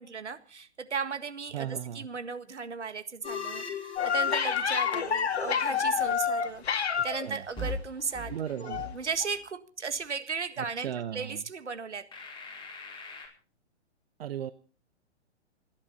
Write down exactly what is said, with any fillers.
म्हटलं ना, तर त्यामध्ये मी अ, हां, हां, जसं की हां. मन उधाण वाऱ्याचे झालं, त्यानंतर लग जा गले, अवघाची संसार, अच्छा. त्यानंतर अगर तुम साथ हो, बरोबर. म्हणजे असे खूप असे वेगवेगळे गाण्यांच्या अच्छा. प्लेलिस्ट मी बनवल्यात. अरे वाह!